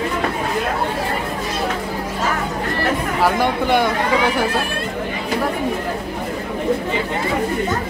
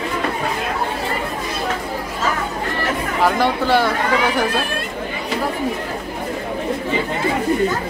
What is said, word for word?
अर्णव तुला कुठे बसायचं?